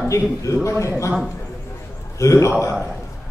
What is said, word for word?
nhưng tự có nhận văn tự đạo đạo